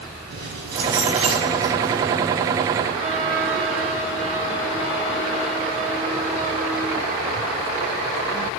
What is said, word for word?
(no speech)